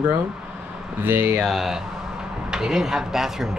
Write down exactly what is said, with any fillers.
grown, they uh, they didn't have the bathroom